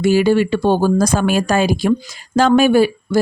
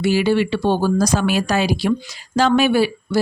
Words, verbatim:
വീട് വിട്ടു പോകുന്ന സമയത്തായിരിക്കും നമ്മെ